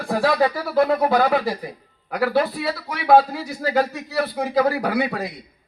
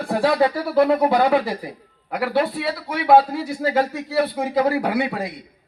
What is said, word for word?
सजा देते तो दोनों को बराबर देते। अगर दोषी है तो कोई बात नहीं, जिसने गलती की है उसको रिकवरी भरनी पड़ेगी।